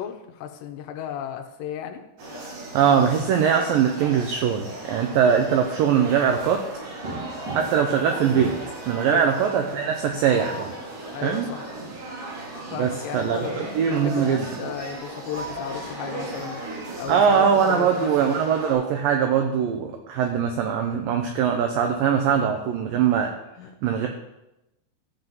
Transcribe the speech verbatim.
حاسس ان دي حاجه اساسيه يعني؟ اه بحس ان هي اصلا اللي بتنجز الشغل. يعني انت انت لو في شغل من غير علاقات، حتى لو شغال في البيت من غير علاقات هتلاقي نفسك سايح. فاهم؟ بس فالعلاقات دي مهمه جدا. اه اه وانا برضه وانا برضه لو في حاجه برضه حد مثلا عامل معاه مشكله اقدر اساعده، فاهم؟ اساعده على طول من غير ما من غير